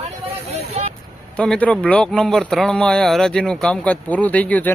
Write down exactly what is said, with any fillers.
તો મિત્રો block number ત્રણ માં હરાજીનું કામકાજ પૂરું થઈ ગયું છે।